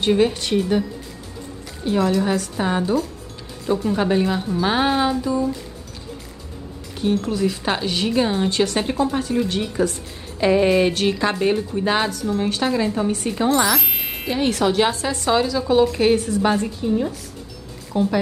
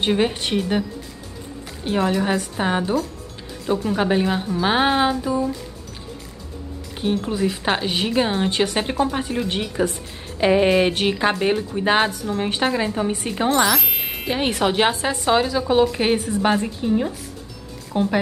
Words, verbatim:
divertida. E olha o resultado. Tô com o cabelinho arrumado, que inclusive tá gigante. Eu sempre compartilho dicas é, de cabelo e cuidados no meu Instagram, então me sigam lá. E é isso, ó, de acessórios eu coloquei esses basiquinhos com